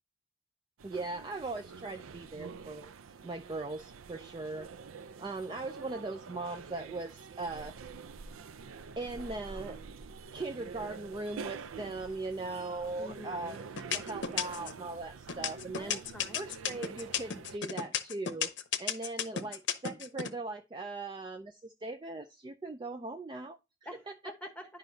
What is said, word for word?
Yeah, I've always tried to be there for my girls for sure. Um, I was one of those moms that was uh, in the kindergarten room with them, you know, uh, to help out and all that stuff. And then first grade, you could do that too. And then like second grade, they're like, uh, Missus Davis, you can go home now.